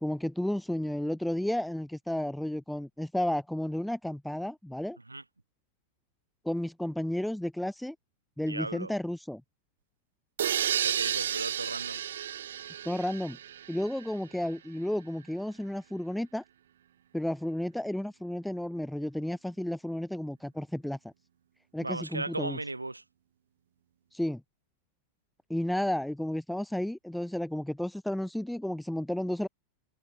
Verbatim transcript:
como que tuve un sueño el otro día en el que estaba rollo con, estaba como de una acampada, ¿vale? Ujú. Con mis compañeros de clase del Diablo. Vicente Russo, todo random. Y luego como que, al- y luego como que íbamos en una furgoneta, pero la furgoneta era una furgoneta enorme, rollo, tenía fácil la furgoneta como catorce plazas. Era casi Vamos, que que un era puto como un bus. minibús. Sí. Y nada, y como que estábamos ahí, entonces era como que todos estaban en un sitio y como que se montaron dos